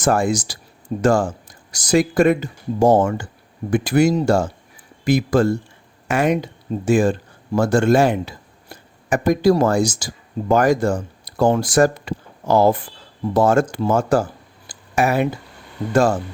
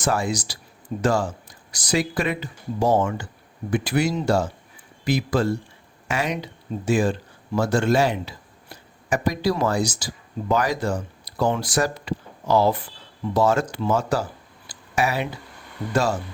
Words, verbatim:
emphasized the sacred bond between the people and their motherland, epitomized by the concept of Bharat Mata and the